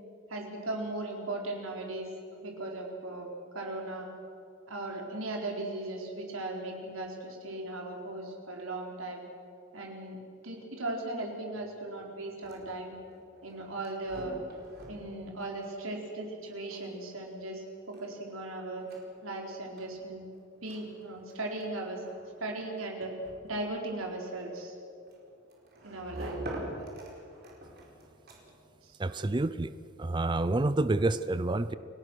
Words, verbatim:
has become more important nowadays because of uh, corona or any other diseases which are making us to stay in our house for a long time. And it it also helping us to not waste our time in all the in all the stressed situations and just focusing on our lives and just mm, being uh, studying our studying and uh, diverting ourselves in our life. Absolutely. Uh, one of the biggest advantages